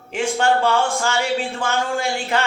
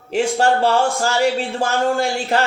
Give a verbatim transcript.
इस पर बहुत सारे विद्वानों ने लिखा